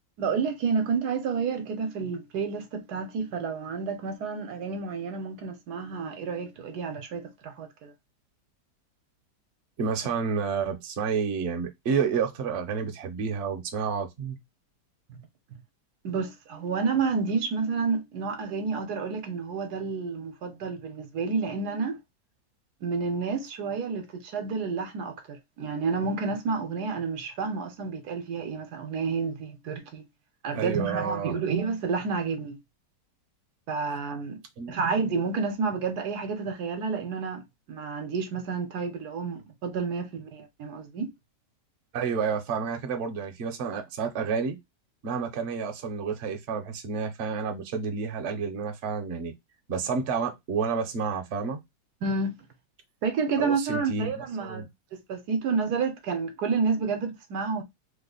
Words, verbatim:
بقولك ايه، انا كنت عايزه اغير كده في البلاي ليست بتاعتي، فلو عندك مثلا اغاني معينه ممكن اسمعها، ايه رايك تقولي على شويه اقتراحات كده؟ في مثلا آه، بتسمعي يعني ايه ايه اكتر اغاني بتحبيها وبتسمعيها على طول؟ بص، هو انا ما عنديش مثلا نوع اغاني اقدر اقولك ان هو ده المفضل بالنسبه لي، لان انا من الناس شويه اللي بتتشد للحن اكتر. يعني انا ممكن اسمع اغنيه انا مش فاهمه اصلا بيتقال فيها ايه، مثلا اغنيه هندي تركي، انا بجد مش فاهمه هما ايوه. بيقولوا ايه بس اللحن عاجبني. ف... فعادي ممكن اسمع بجد اي حاجه تتخيلها، لانه انا ما عنديش مثلا تايب اللي هو مفضل مية في المية. فاهم قصدي؟ ايوه ايوه فاهم انا كده برضو، يعني في مثلا ساعات اغاني مهما كان هي اصلا لغتها ايه فعلا بحس ان هي فعلا انا بتشد ليها لاجل ان انا فعلا يعني بستمتع و- وانا بسمعها فاهمه. امم فاكر كده لو بصي مثلا زي انتي مثلا. لما ديسباسيتو نزلت، كان كل الناس بجد بتسمعها